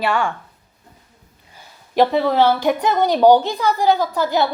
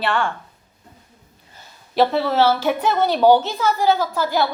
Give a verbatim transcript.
야, 옆에 보면 개체군이 먹이사슬에서 차지하고